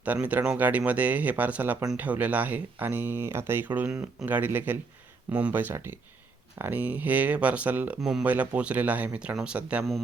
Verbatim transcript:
तर मित्रांनो, गाडीमध्ये हे पार्सल आपण ठेवलेलं आहे आणि आता इकडून गाडी निघेल मुंबईसाठी आणि हे पार्सल मुंबईला पोचलेलं आहे मित्रांनो. सध्या मुंबई